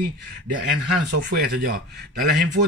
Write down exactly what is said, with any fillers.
dia enhance software saja. Dalam handphone